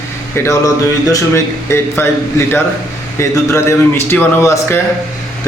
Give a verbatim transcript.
এটা হলো দুই দশমিক এইট ফাইভ লিটার। এই দুধটা দিয়ে আমি মিষ্টি বানাবো আজকে।